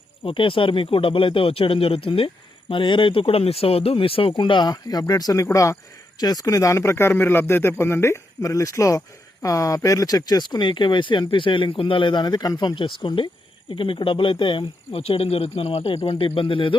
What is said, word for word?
ఒకేసారి మీకు డబ్బులు అయితే వచ్చేయడం జరుగుతుంది. మరి ఏ రైతు కూడా మిస్ అవ్వద్దు. మిస్ అవ్వకుండా ఈ అప్డేట్స్ అన్ని కూడా చేసుకుని దాని ప్రకారం మీరు లబ్ధి అయితే పొందండి. మరి లిస్ట్లో పేర్లు చెక్ చేసుకుని ఈకేవైసీ ఎన్పిసిఐ లింక్ ఉందా లేదా అనేది కన్ఫర్మ్ చేసుకోండి. ఇక మీకు డబ్బులు అయితే వచ్చేయడం జరుగుతుంది అనమాట. ఎటువంటి ఇబ్బంది లేదు.